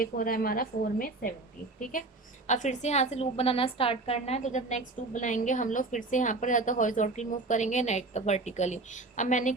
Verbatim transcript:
एक हो रहा है हमारा फोर में सेवेंटी, ठीक है। अब फिर से यहाँ से लूप बनाना स्टार्ट करना है। तो जब नेक्स्ट लूप बनाएंगे हम लोग फिर से यहाँ पर या तो हॉरिजॉन्टल मूव करेंगे नेट वर्टिकली। अब मैंने